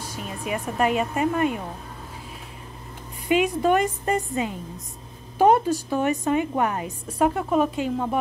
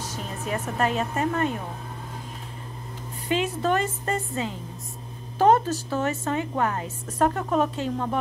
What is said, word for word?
caixinhas, e essa daí até maior. Fiz dois desenhos, todos dois são iguais, só que eu coloquei uma